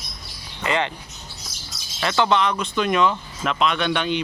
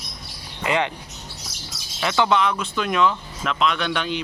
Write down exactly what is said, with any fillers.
Ayan. Ito baka gusto nyo, napakagandang